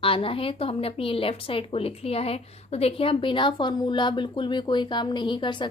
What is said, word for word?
आना है। तो हमने अपनी लेफ़्ट साइड को लिख लिया है। तो देखिए आप बिना फॉर्मूला बिल्कुल भी कोई काम नहीं कर सकते।